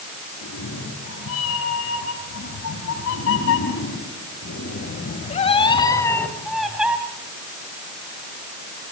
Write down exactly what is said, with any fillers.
(no speech)